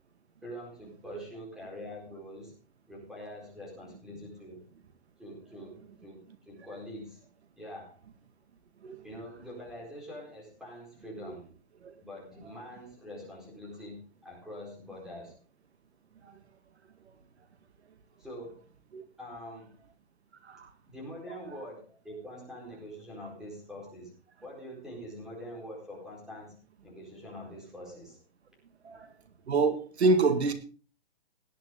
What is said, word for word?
Freedom to pursue career goals requires responsibility to to to to to colleagues. Yeah, you know, globalization expands freedom but demands responsibility across borders. So, um, the modern word, a constant negotiation of these forces. What do you think is the modern word for constant negotiation of these forces? Well, think of this